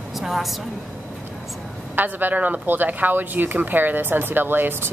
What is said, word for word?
It's my last time. So. As a veteran on the pool deck, how would you compare this N C double A's to